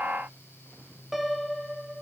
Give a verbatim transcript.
(no speech)